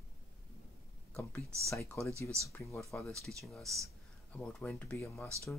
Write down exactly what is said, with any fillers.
complete psychology which Supreme Godfather is teaching us about when to be a master